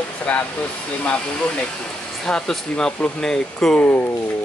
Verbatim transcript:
seratus lima puluh nego. seratus lima puluh nego.